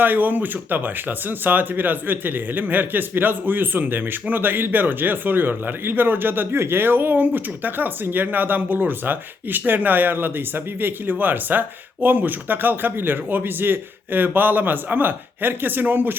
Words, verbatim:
Ay on buçukta başlasın, saati biraz öteleyelim, herkes biraz uyusun demiş. Bunu da İlber Hoca'ya soruyorlar. İlber Hoca da diyor ki e, o on buçukta kalksın, yerine adam bulursa, işlerini ayarladıysa, bir vekili varsa on buçukta kalkabilir. O bizi e, bağlamaz ama herkesin on buçuk